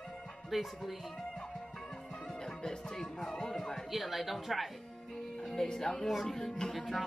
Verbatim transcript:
basically, you know, best take my own advice. Yeah, like don't try it. Basically, I warn you, you get drunk.